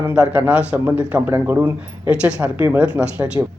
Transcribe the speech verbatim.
अंमलदार संबंधित कंपन्यांकडून H S R P मिळत नसल्याचे